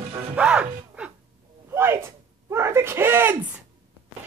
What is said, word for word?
Ah! Wait! Where are the kids?